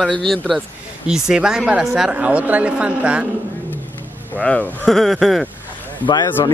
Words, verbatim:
de mientras. Y se va a embarazar a otra elefanta. Wow. Vaya sonido.